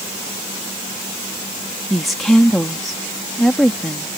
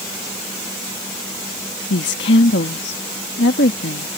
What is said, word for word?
these candles, everything.